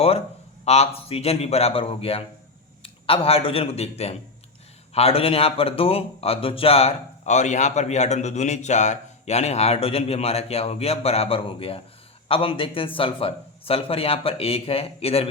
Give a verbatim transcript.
और ऑक्सीजन भी बराबर हो गया। अब हाइड्रोजन को देखते हैं। हाइड्रोजन यहाँ पर दो और दो चार, और यहाँ पर भी हाइड्रोजन दो दूनी चार, यानी हाइड्रोजन भी हमारा क्या हो गया, बराबर हो गया। अब हम देखते हैं सल्फर। सल्फर यहाँ पर एक है, इधर भी